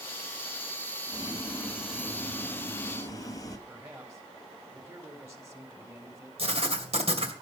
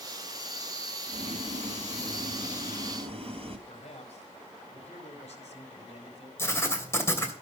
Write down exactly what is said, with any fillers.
Perhaps, the hero doesn't seem to be anything.